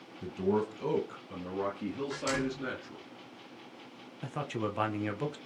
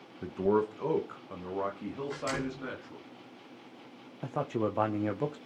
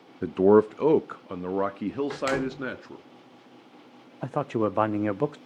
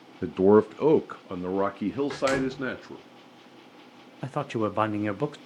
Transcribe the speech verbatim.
The dwarfed oak on the rocky hillside is natural. I thought you were binding your books